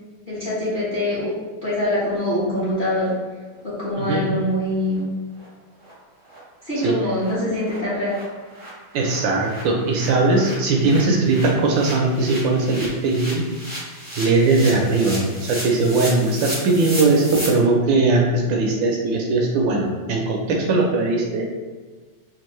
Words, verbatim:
el ChatGPT u- pues habla como un computador o como Ujú. algo muy, sí, Sí, como no se siente tan real. exacto. Y sabes, si tienes escritas cosas antes y pones el pedir, lee desde arriba. O sea, te dice, bueno, me estás pidiendo esto, pero veo que antes pediste esto y esto y esto. Bueno, en contexto lo que pediste